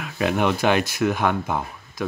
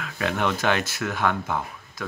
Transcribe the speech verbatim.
然后再吃汉堡。